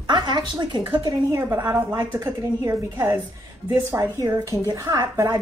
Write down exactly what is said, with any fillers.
I actually can cook it in here, but I don't like to cook it in here because this right here can get hot, but I